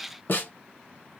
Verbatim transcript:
(no speech)